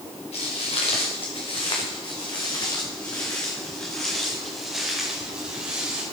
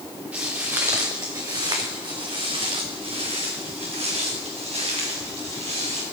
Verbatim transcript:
(no speech)